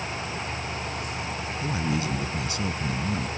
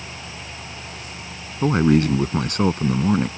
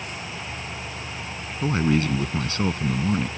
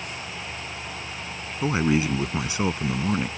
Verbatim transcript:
Oh, I reasoned with myself in the morning.